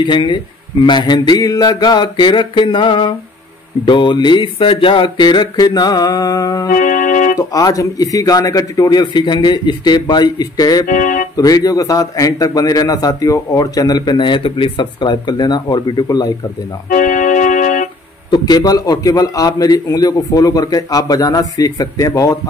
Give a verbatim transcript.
लिखेंगे मेहंदी लगा के रखना, डोली सजा के रखना। तो आज हम इसी गाने का ट्यूटोरियल सीखेंगे स्टेप बाय स्टेप। तो वीडियो के साथ एंड तक बने रहना साथियों, और चैनल पे नए हैं तो प्लीज सब्सक्राइब कर लेना और वीडियो को लाइक कर देना। तो केवल और केवल आप मेरी उंगलियों को फॉलो करके आप बजाना सीख सकते हैं। बहुत